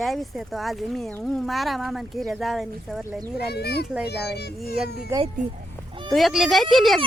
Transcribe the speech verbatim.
આવી છે તો આજે મેં હું મારા મામાને ઘેરે જવાની છે એટલે નિરાલી નીઠ લઈ જવાની. એ એક દી ગઈ હતી. તું એકલી ગઈ હતી ને?